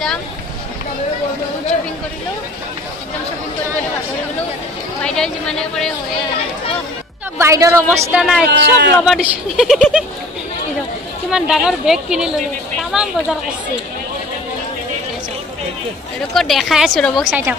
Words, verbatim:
বহুত শ্বপিং কৰিলোঁ, একদম শ্বপিং কৰি কৰি ভাগৰি গ'লোঁ। বাইদেউ যিমানে পাৰে হৈ চব বাইদেউৰ অৱস্থা নাই, চব ল'ব দিছে। কিমান ডাঙৰ বেগ কিনি ল'লোঁ, তামাম বজাৰ কৰিছে। দেখাই আছোঁ ৰ'বক, চাই থাকক।